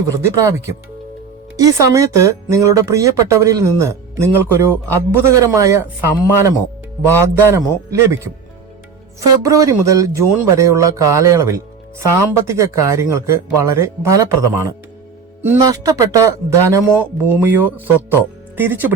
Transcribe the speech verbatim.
വൃദ്ധി പ്രാപിക്കും. ഈ സമയത്ത് നിങ്ങളുടെ പ്രിയപ്പെട്ടവരിൽ നിന്ന് നിങ്ങൾക്കൊരു അത്ഭുതകരമായ സമ്മാനമോ വാഗ്ദാനമോ ലഭിക്കും. ഫെബ്രുവരി മുതൽ ജൂൺ വരെയുള്ള കാലയളവിൽ സാമ്പത്തിക കാര്യങ്ങൾക്ക് വളരെ ഫലപ്രദമാണ്. നഷ്ടപ്പെട്ട ധനമോ ഭൂമിയോ സ്വത്തോ തിരിച്ചു